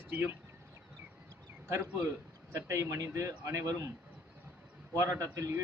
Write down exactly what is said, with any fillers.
வேஷ்டியும் கருப்பு சட்டையும் அணிந்து அனைவரும் போராட்டத்தில்